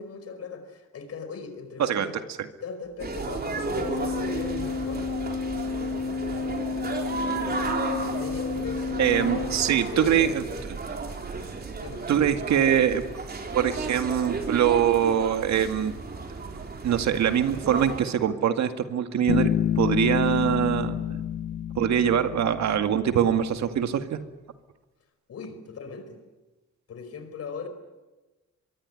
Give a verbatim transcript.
mucha plata. Hay que, oye, entre Básicamente, sí. Eh, sí, ¿tú crees, tú crees que, por ejemplo, em, no sé, la misma forma en que se comportan estos multimillonarios podría, podría llevar a, a algún tipo de conversación filosófica? Uy, totalmente. Por ejemplo, ahora